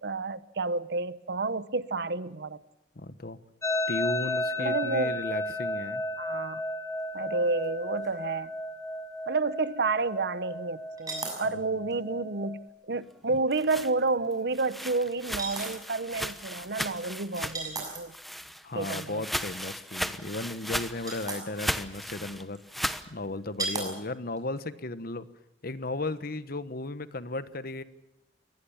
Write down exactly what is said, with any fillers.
अ, क्या बोलते हैं सॉन्ग उसके सारे ही बहुत अच्छे हैं। हाँ, तो ट्यून उसकी मतलब वो इतनी रिलैक्सिंग है। हाँ, अरे वो तो है। मतलब उसके सारे गाने ही अच्छे हैं और मूवी भी मूवी का छोड़ो, मूवी तो अच्छी होगी, नॉवल का भी मैंने सुना है ना, नॉवल भी बहुत बढ़िया है हाँ, चेतन बहुत भगत का। फेमस थी। इवन इंडिया के इतने बड़े राइटर है फेमस चेतन भगत, नॉवल तो बढ़िया होगी यार। नॉवल से कि- मतलब एक नॉवल थी जो मूवी में कन्वर्ट करी गई,